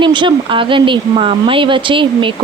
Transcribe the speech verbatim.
నిమిషం ఆగండి, మా అమ్మాయి వచ్చి మీకు